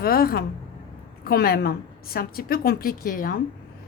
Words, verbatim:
quand même. C'est un petit peu compliqué, hein.